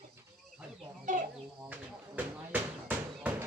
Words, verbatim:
ให้บอก